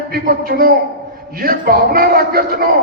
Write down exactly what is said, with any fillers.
को चुनो, ये भावना रखकर चुनो।